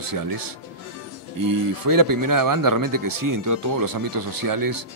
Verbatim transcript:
sociales. Y fue la primera banda realmente que sí entró a todos los ámbitos sociales